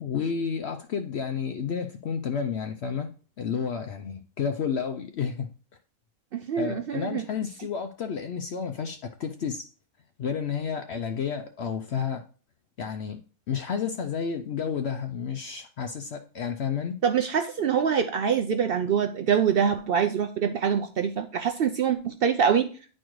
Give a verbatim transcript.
واعتقد يعني الدنيا تكون تمام، يعني فاهمه اللي هو يعني كده فل قوي. آه، انا مش حاسس سيوه اكتر لان سيوه ما فيهاش اكتيفيتيز غير ان هي علاجيه او فيها، يعني مش حاسسها زي الجو ده، مش حاسسها يعني فاهماني. طب مش حاسس ان هو هيبقى عايز يبعد عن جوه جو دهب وعايز يروح بجد حاجه مختلفه؟ انا حاسه ان سيوه مختلفه قوي